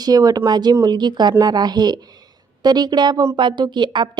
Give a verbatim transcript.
शेवट माझी मुलगी करणार आहे। तर इकडे आपण पाहतो की आपल्या